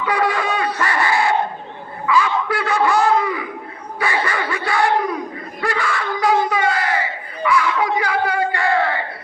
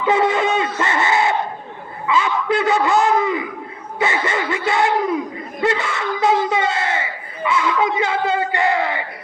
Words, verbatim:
আপনি যখন দেশে এসেছেন বিমানবন্দরে আহমদিয়াদেরকে